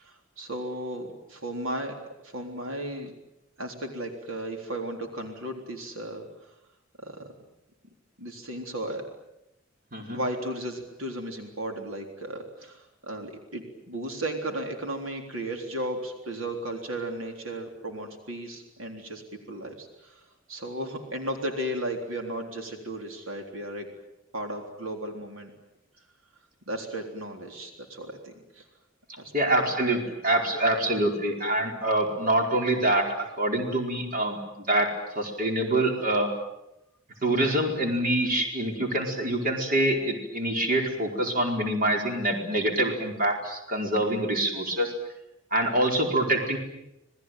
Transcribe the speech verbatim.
So for my for my aspect, like uh, if I want to conclude this uh, uh, this thing, so uh, why Mm-hmm. tourism tourism is important, like uh, uh, it boosts the econo- economy, creates jobs, preserve culture and nature, promotes peace, enriches people lives. So end of the day, like we are not just a tourist, right? We are a part of global movement that spread knowledge. That's what I think, as Yeah, per me. absolutely, abs- absolutely, and uh, not only that. According to me, um, that sustainable uh, tourism in niche, in, you can say, you can say it initiate focus on minimizing ne- negative impacts, conserving resources, and also protecting